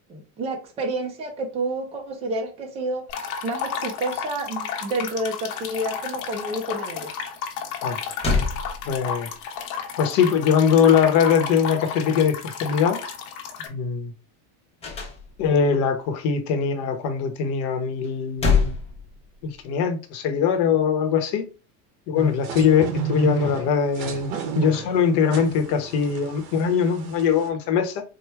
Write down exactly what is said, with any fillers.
La experiencia que tú consideres que ha sido más exitosa dentro de tu actividad como community manager. Ah, pues, pues sí, pues llevando las redes de una cafetería de especialidad. Eh, la cogí tenía, cuando tenía mil, mil quinientos seguidores o algo así. Y bueno, la estuve, estuve llevando las redes yo solo íntegramente casi un año, ¿no? No llegó once meses.